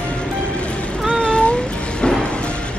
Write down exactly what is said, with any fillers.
Oh.